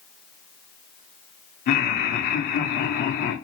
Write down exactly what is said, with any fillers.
(no speech)